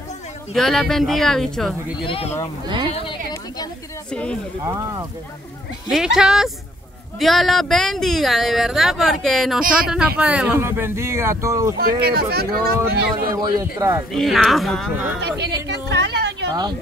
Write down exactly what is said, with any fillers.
Dios la bendiga, bichos. ¿Qué quieres que lo hagamos? ¿Eh? Sí. Ah, okay. Bichos, Dios los bendiga, de verdad, porque nosotros no podemos. Dios los bendiga a todos ustedes, porque yo no les voy a entrar. No. Usted tiene que entrarle, doña.